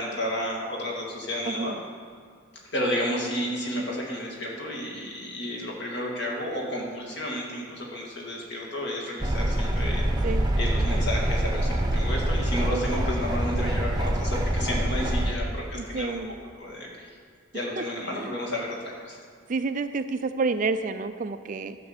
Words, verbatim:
entrará otra toxicidad nueva. Pero digamos, sí, sí me pasa que me despierto y, y lo primero que hago, o compulsivamente incluso cuando estoy despierto, es revisar siempre sí. los mensajes, a ver si no tengo esto, y si no los tengo, pues normalmente me llevo con otras aplicaciones, ¿no? Y si ya procrastinado sí. un poco de, ya lo tengo en la mano, y vamos a ver otra cosa. Sí, sientes que es quizás por inercia, ¿no? Como que